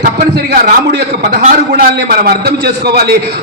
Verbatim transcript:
తప్పనిసరిగా రాముడి యొక్క పదహారు గుణాలని మనం అర్థం చేసుకోవాలి.